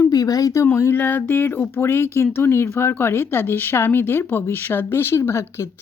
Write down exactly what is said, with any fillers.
বিবাহিত মহিলাদের উপরেই কিন্তু নির্ভর করে তাদের স্বামীদের ভবিষ্যৎ বেশিরভাগ ক্ষেত্রে।